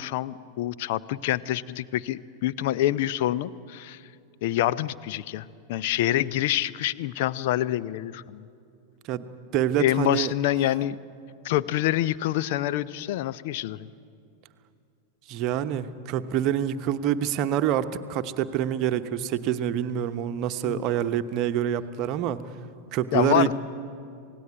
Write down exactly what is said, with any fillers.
şu an bu çarpık kentleşmedeki peki büyük ihtimal en büyük sorunu e, yardım gitmeyecek ya. Yani şehre giriş çıkış imkansız hale bile gelebilir şu an. Ya devlet en hani... basitinden yani köprülerin yıkıldığı senaryoyu düşünsene, nasıl geçeceğiz oraya? Yani köprülerin yıkıldığı bir senaryo, artık kaç depremi gerekiyor? sekiz mi bilmiyorum, onu nasıl ayarlayıp neye göre yaptılar ama köprüler... Ya var.